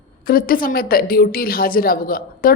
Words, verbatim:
കൃത്യസമയത്ത് ഡ്യൂട്ടിയിൽ ഹാജരാവുക.